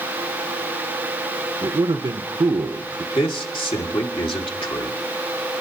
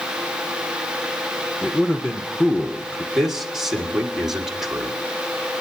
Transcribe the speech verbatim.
It would have been cruel, but this simply isn't true.